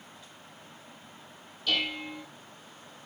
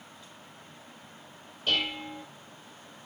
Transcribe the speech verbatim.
(no speech)